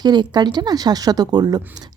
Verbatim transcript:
কেকের এক কালিটা না শাশ্বত করলো।